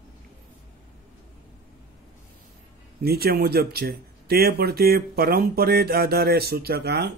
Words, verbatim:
નીચે મુજબ છે. તે પરથી પરંપરિત આધારે સૂચકાંક